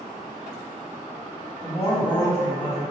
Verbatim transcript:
The more worldly one